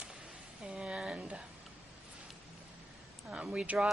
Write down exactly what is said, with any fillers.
And um, we draw